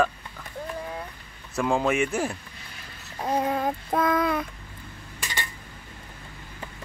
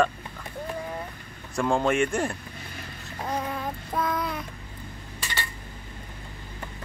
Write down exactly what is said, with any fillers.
Sen mama yedin? Evet.